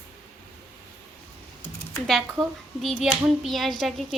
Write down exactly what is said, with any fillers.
দেখো দিদি এখন পেঁয়াজটাকে